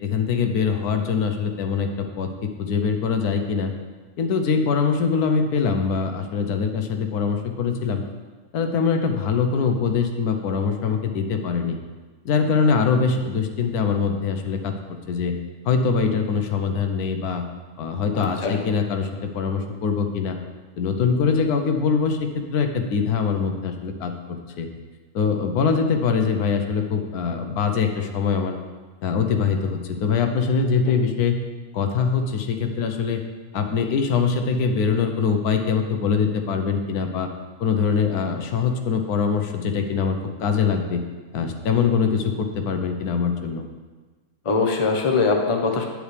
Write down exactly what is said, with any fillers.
এখান থেকে বের হওয়ার জন্য আসলে তেমন একটা পথ কি খুঁজে বের করা যায় কিনা? কিন্তু যে পরামর্শগুলো আমি পেলাম বা আসলে যাদের কার সাথে পরামর্শ করেছিলাম, তারা তেমন একটা ভালো কোনো উপদেশ কিংবা পরামর্শ আমাকে দিতে পারেনি। যার কারণে আরো বেশ দুশ্চিন্তা আমার মধ্যে আসলে কাজ করছে যে হয়তোবা এটার কোনো সমাধান নেই বা আ হয়তো আচ্ছা, আছে কিনা, কারো সাথে পরামর্শ করব কিনা। তো নতুন করে যে কাউকে বলব সেক্ষেত্রেও একটা দ্বিধা আমার মধ্যে আসলে কাজ করছে। তো বলা যেতে পারে যে ভাই আসলে খুব আ বাজে একটা সময় আমার আ অতিবাহিত হচ্ছে। তো ভাই আপনার সাথে যেহেতু এই বিষয়ে কথা হচ্ছে, সেক্ষেত্রে আসলে আপনি এই সমস্যা থেকে বেরোনোর কোনো উপায় কি আমাকে বলে দিতে পারবেন কিনা? বা কোন ধরনের আ সহজ কোনো পরামর্শ যেটা কিনা আমার খুব কাজে লাগবে, আ তেমন কোনো কিছু করতে পারবেন কিনা আমার জন্য? অবশ্যই আসলে আপনার কথা